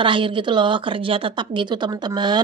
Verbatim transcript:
terakhir gitu loh, kerja tetap gitu teman-teman.